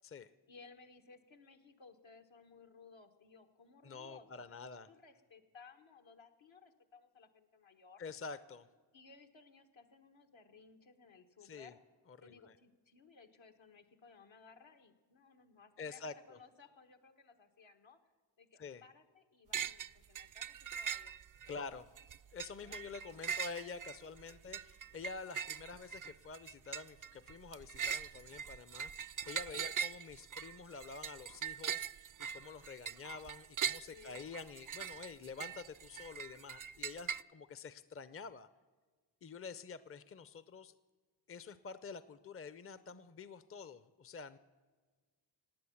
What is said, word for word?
Sí. Y él me dice: "Es que en México ustedes son muy rudos", y yo: "¿Cómo No, rudos?, o para sea, nosotros nada. respetamos, los latinos respetamos a la gente mayor", Exacto. y yo he visto niños que hacen unos berrinches en el súper, Sí, que digo: horrible. "Si si yo hubiera hecho eso en México, mi mamá me agarra y no, no, no, hasta me hasta con Exacto. los ojos yo creo que los hacían", ¿no?, de que: Sí. "Párate y vámonos, porque en la casa sí se va a oír". Claro, eso mismo yo le comento a ella casualmente, ella las primeras veces que fue a visitar a mi que fuimos a visitar a mi familia en Panamá, ella veía cómo mis primos le hablaban a los hijos y cómo los regañaban y cómo se Sí. caían y bueno: "Hey, levántate tú solo", y demás, y ella como que se extrañaba, y yo le decía: "Pero es que nosotros eso es parte de la cultura, adivina, estamos vivos todos, o sea"